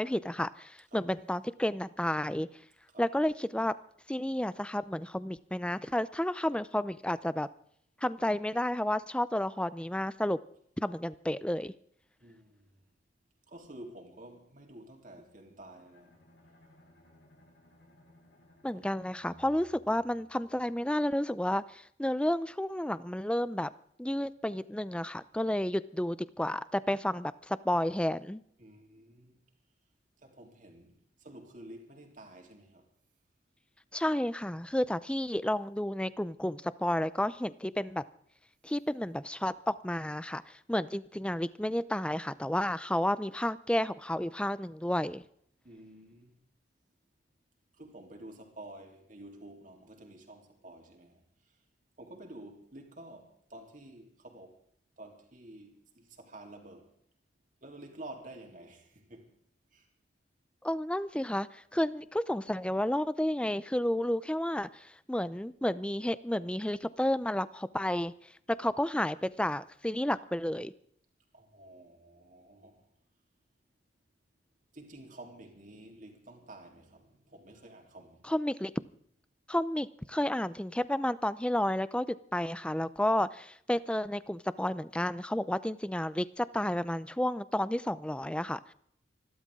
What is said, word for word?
ไม่ผิดอะค่ะเหมือนเป็นตอนที่เกรนน่ะตายแล้วก็เลยคิดว่าซีรีส์อะจะทำเหมือนคอมิกไหมนะถ้าถ้าทำเหมือนคอมิกอาจจะแบบทำใจไม่ได้เพราะว่าชอบตัวละครนี้มากสรุปทำเหมือนกันเป๊ะเลยอืมก็คือผมก็ไม่ดูตั้งแต่เกนตายนะเหมือนกันเลยค่ะเพราะรู้สึกว่ามันทำใจไม่ได้แล้วรู้สึกว่าเนื้อเรื่องช่วงหลังๆมันเริ่มแบบยืดไปนิดนึงอะค่ะก็เลยหยุดดูดีกว่าแต่ไปฟังแบบสปอยแทน อืมแต่ผมเห็นสรุปคือลิกไม่ได้ตายใช่ไหมครับใช่ค่ะคือจากที่ลองดูในกลุ่มกลุ่มสปอยแล้วก็เห็นที่เป็นแบบที่เป็นเหมือนแบบช็อตออกมาค่ะเหมือนจริงๆอะริกไม่ได้ตายค่ะแต่ว่าเขาว่ามีภาคแก้ของเขาอีกภาคหนึ่งด้วยอืมคือผมไปดูสปอยใน YouTube เนาะมันก็จะมีช่องสปอยใช่ไหมครับผมก็ไปดูลิกก็ตอนที่เขาบอกตอนที่สะพานระเบิดแล้วลิกรอดได้ยังไง โอ้นั่นสิคะคือก็สงสัยกันว่ารอดได้ยังไงคือรู้รู้แค่ว่าเหมือนเหมือนมีเฮเหมือนมีเฮลิคอปเตอร์มารับเขาไปแล้วเขาก็หายไปจากซีรีส์หลักไปเลยอ๋อจริงๆคอมิกนี้ลิกต้องตายไหมครับผมไม่เคยอ่านคอมิกคอมิกเล็กคอมิกเคยอ่านถึงแค่ประมาณตอนที่ร้อยแล้วก็หยุดไปค่ะแล้วก็ไปเจอในกลุ่มสปอยเหมือนกันเขาบอกว่าจริงๆอ่ะริกจะตายประมาณช่วงตอนที่สองร้อยอะค่ะ